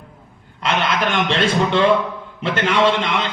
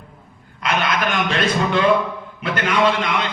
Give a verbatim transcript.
ಆ ಥರ ನಾವು ಬೆಳೆಸ್ಬಿಟ್ಟು ಮತ್ತೆ ನಾವು ಅದನ್ನ